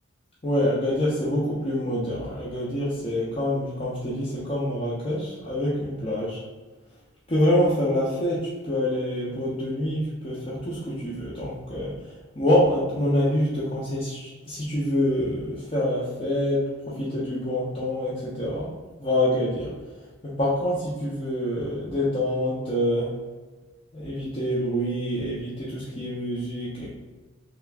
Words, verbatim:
Ouais, Agadir, c'est beaucoup plus moderne. Agadir, c'est comme, comme je t'ai dit, c'est comme Marrakech avec une plage. Tu peux vraiment faire la fête, tu peux aller boîte de nuit, tu peux faire tout ce que tu veux. Donc, euh, moi, à mon avis, je te conseille, si si tu veux faire la fête, profiter du bon temps, et cetera, va à Agadir. Mais par contre, si tu veux détente, euh, éviter le bruit, éviter tout ce qui est musique,